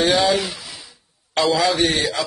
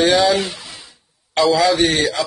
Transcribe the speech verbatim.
أو هذه